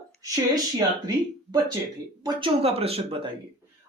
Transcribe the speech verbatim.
शेष यात्री बच्चे थे। बच्चों का प्रतिशत बताइए।